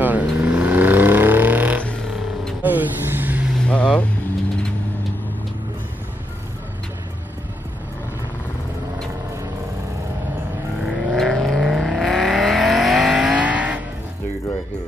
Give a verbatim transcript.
on it. Uh-oh. Dude right here.